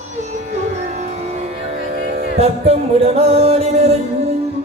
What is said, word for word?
தக்கம் விடமாடி நிறை